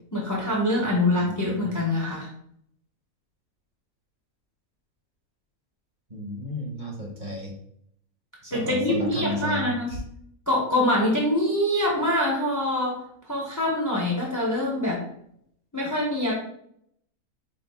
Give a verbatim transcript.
เหมือนเขาทำเรื่องอนุรักษ์เยอะเหมือนกันนะคะอืมน่าสนใจสำหแต่จะเงรับคนรักียบๆมากธรรมชาตินะคะเกาะเกาะหมากนี่จะเงียบมากพอพอค่ำหน่อยก็จะเริ่มแบบไม่ค่อยมี